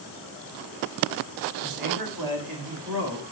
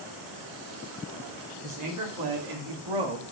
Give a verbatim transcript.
This anchor fled, and he broke